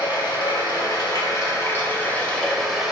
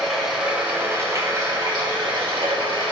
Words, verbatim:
(no speech)